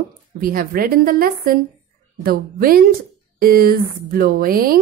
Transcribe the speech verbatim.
We have read in the lesson, the wind is blowing